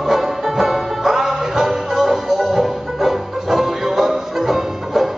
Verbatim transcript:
(no speech)